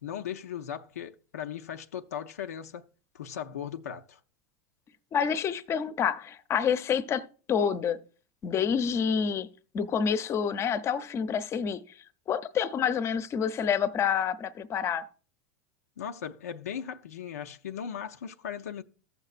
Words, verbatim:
não deixo de usar porque para mim faz total diferença para o sabor do prato. Mas deixa eu te perguntar, a receita toda, desde do começo, né, até o fim para servir, quanto tempo mais ou menos que você leva para para preparar? Nossa, é bem rapidinho, acho que no máximo uns quarenta minutos.